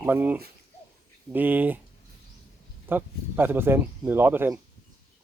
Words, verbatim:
มันดีสักแปดสิบเปอร์เซ็นต์หรือร้อยเปอร์เซ็นต์